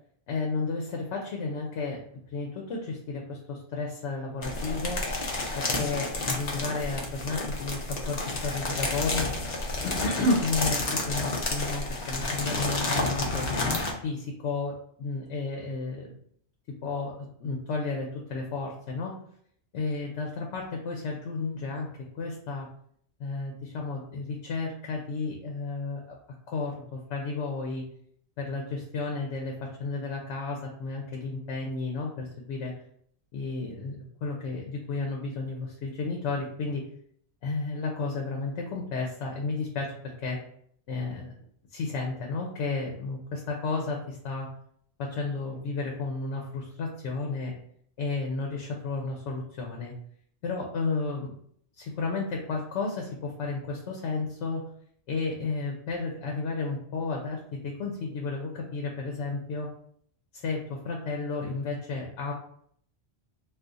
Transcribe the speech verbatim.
Eh, non deve essere facile neanche, prima di tutto, gestire questo stress lavorativo, perché devi arrivare a fermarti con quattordici ore di lavoro, fisico, mhmm, e e ti può, mhmm, togliere tutte le forze, no, e d'altra parte poi si aggiunge anche questa, ehm, diciamo, ricerca di, ehm, a accordo fra di voi per la gestione delle faccende della casa, come anche gli impegni, no, per seguire i uhm, quello che di cui hanno bisogno i vostri genitori, quindi, ehm, la cosa è veramente complessa e mi dispiace perché, ehm, si sente, no, che, mhmm, questa cosa ti sta facendo vivere con una frustrazione e non riesci a trovare una soluzione. Però, uhm, sicuramente qualcosa si può fare in questo senso e, ehm, per arrivare un po' a darti dei consigli volevo capire, per esempio, se tuo fratello invece ha